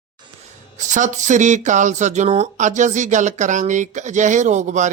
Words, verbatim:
ਸਤਿ ਸ੍ਰੀ ਅਕਾਲ ਸੱਜਣੋ, ਅੱਜ ਅਸੀਂ ਗੱਲ ਕਰਾਂਗੇ ਇੱਕ ਅਜਿਹੇ ਰੋਗ ਬਾਰੇ